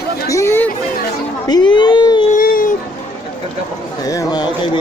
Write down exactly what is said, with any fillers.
Beep! Beep! Ayan mga kaibigan.